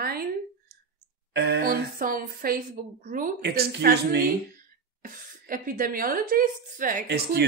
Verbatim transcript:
uh, on some Facebook group. Excuse me? Epidemiologists? Like, excuse